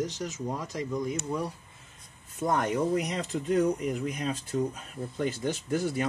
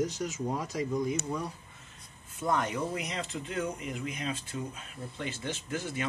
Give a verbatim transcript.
This is what I believe will fly. All we have to do is we have to replace this. This is the